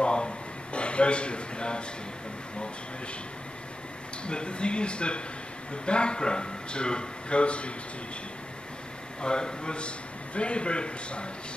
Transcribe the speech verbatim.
from very different landscape and from observation. But the thing is that the background to Coldstream's teaching uh, was very, very precise.